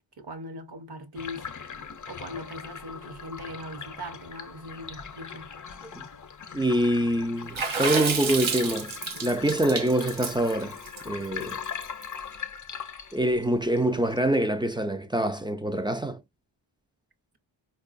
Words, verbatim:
que cuando lo compartís o cuando pensás en que gente venga a visitarte, ¿no? No sé si me explico. Y cambiando un poco de tema, la pieza en la que vos estás ahora, eh, ¿es mucho, es mucho más grande que la pieza en la que estabas en tu otra casa?